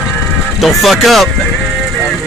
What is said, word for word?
Don't fuck up.